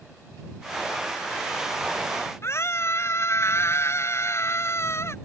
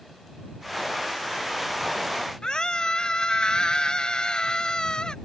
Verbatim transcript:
(no speech)